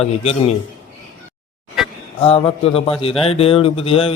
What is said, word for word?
બાકી ગરમી આ વખતે તો પાછી રાઈડ એવડી બધી આવી